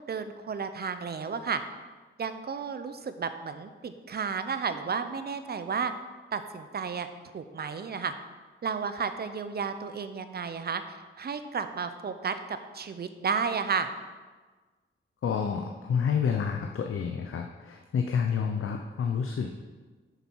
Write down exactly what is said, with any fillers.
เดินคนละทางแล้วอะค่ะยังก็รู้สึกแบบเหมือนติดค้างอะค่ะหรือว่าไม่แน่ใจว่าตัดสินใจอะถูกไหมน่ะค่ะเราอะค่ะจะเยียวยาตัวเองยังไงอะคะให้กลับมาโฟกัสกับชีวิตได้อะค่ะก็ต้องให้เวลากับตัวเองอะครับในการยอมรับความรู้สึก